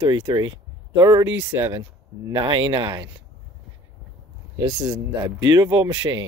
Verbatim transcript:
three three, three seven nine nine. This is a beautiful machine.